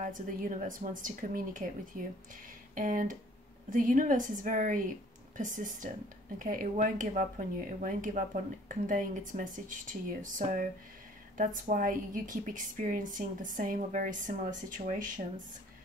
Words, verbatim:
So the universe wants to communicate with you, and the universe is very persistent. Okay, it won't give up on you. It won't give up on conveying its message to you. So that's why you keep experiencing the same or very similar situations,